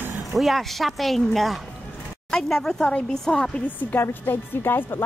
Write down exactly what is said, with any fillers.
We are shopping. I never thought I'd be so happy to see garbage bags, you guys, but